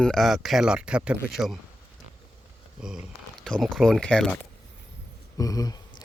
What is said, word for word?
แครอทครับท่านผู้ชมถมโครนแครอท